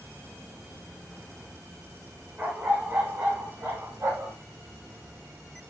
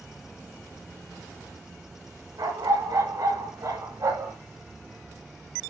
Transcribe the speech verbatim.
(no speech)